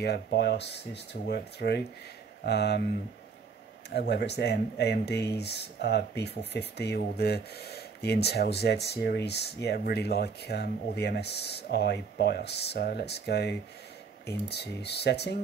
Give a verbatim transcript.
uh, BIOSes to work through, um, whether it's the A M D's uh, B four fifty or the the Intel Z series. Yeah, really like um, all the M S I BIOS. So let's go into settings.